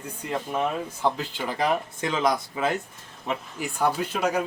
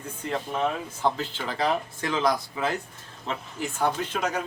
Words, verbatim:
দিচ্ছি আপনার ছাব্বিশশো টাকা, ছিল লাস্ট প্রাইস। বাট এই ছাব্বিশশো টাকার